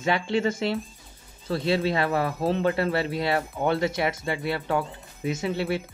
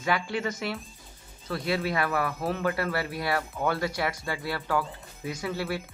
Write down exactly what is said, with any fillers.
exactly the same. So here we have a home button where we have all the chats that we have talked recently with.